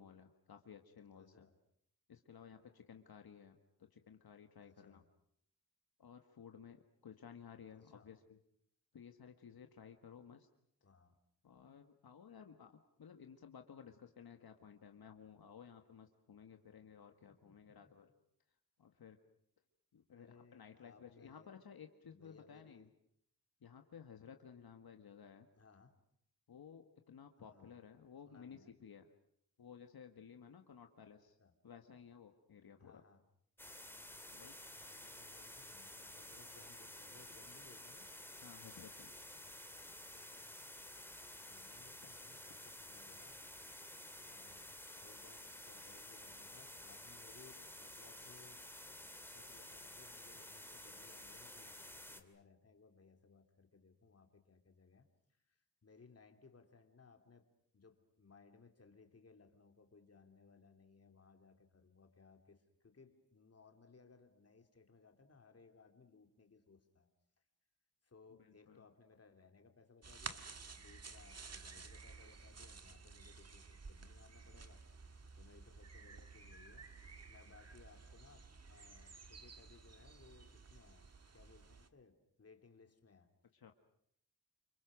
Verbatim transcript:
Mall है, काफ़ी अच्छे मॉल्स हैं। इसके अलावा यहाँ पे चिकन कारी है, तो चिकन कारी ट्राई अच्छा करना। और फूड में कुलचा निहारी है अच्छा। ऑब्वियसली। तो ये सारी चीज़ें ट्राई करो मस्त। हाँ और आओ यार, आ- मतलब इन सब बातों का डिस्कस करने का क्या पॉइंट है, मैं हूँ, आओ यहाँ पे मस्त घूमेंगे फिरेंगे, और क्या घूमेंगे रात भर। और फिर अरे यहाँ पे नाइट लाइफ भी अच्छी, आपने यहाँ पर अच्छा एक चीज़ मुझे भैया बताया मेरी नहीं। यहाँ पे हजरतगंज नाम का एक जगह है, हाँ वो इतना हाँ हाँ पॉपुलर है, वो सुना मिनी मैंने। सीपी है। वो जैसे दिल्ली में ना कनॉट पैलेस, अच्छा वैसा ही है वो एरिया हाँ पूरा। हाँ भाई हजरतगंज हजरतगंज में बोलते हैं ना। हाँ हजरतगंज। मैंने मैंने काफ़ी सुना है यार। हाँ और इस जगह के बारे में ना आपने मेरी मतलब अच्छे से बता दिया मुझे। वहाँ की जगह जानने का तो बढ़िया रहता है। एक बार भैया से बात करके देखूँ वहाँ पे क्या क्या जगह है। मेरी नाइन्टी परसेंट ना आपने जो माइंड में चल रही थी कि लखनऊ का कोई जानने वाला नहीं है, वहां जाके करूंगा क्या किस, क्योंकि नॉर्मली अगर नई स्टेट में जाते हैं तो हर एक आदमी लूटने की सोचता है। सो एक तो बिल्कुल। आपने मेरा रहने का पैसा बचा दिया, दूसरा आपने गाइड का पैसा बचा दिया जहाँ पे मुझे किसी को खुद नहीं मारना पड़ेगा। तो मेरी तो सबसे बढ़िया चीज़ वही है। मैं बाकी आपको ना टिकट अभी जो है वो उसमें है, क्या बोलते हैं उसे, वेटिंग लिस्ट में है। अच्छा।